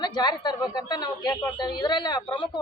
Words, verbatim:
ಜಾರಿ ತರಬೇಕಂತ ನಾವು ಕೇಳ್ಕೊಳ್ತೇವೆ. ಇದರಲ್ಲಿ ಪ್ರಮುಖ